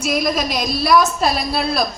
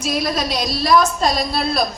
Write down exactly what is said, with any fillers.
ജില്ലയിലെ തന്നെ എല്ലാ സ്ഥലങ്ങളിലും